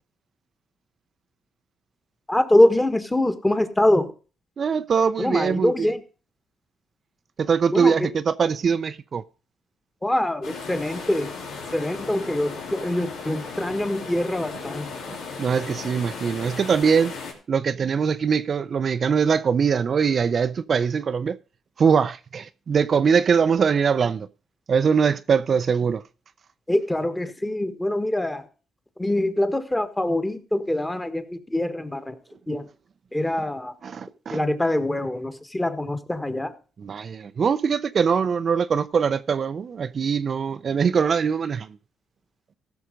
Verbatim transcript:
Ah, todo bien, Jesús, ¿cómo has estado? Eh, todo muy Bueno, me ha bien, muy ido bien. bien. ¿Qué tal con tu Bueno, viaje? ¿Qué que, te ha parecido México? wow, excelente, excelente, aunque yo, yo, yo- yo extraño a mi tierra bastante. No, es que sí, me imagino. Es que también lo que tenemos aquí, mexica- lo mexicano, es la comida, ¿no? Y allá en tu país, en Colombia, ¡fua! De comida que vamos a venir hablando. Es uno experto de seguro. Eh, claro que sí. Bueno, mira, mi plato fra- favorito que daban allá en mi tierra, en Barranquilla, era la arepa de huevo. No sé si la conozcas allá. Vaya. No, fíjate que no, no, no le conozco la arepa de huevo. Aquí no, en México no la venimos manejando.